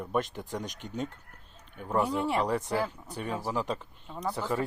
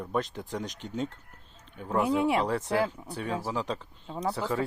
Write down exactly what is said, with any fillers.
Бачите, це не шкідник вразив, ні, ні, ні. але це, це, це він, вона так вона сахариться.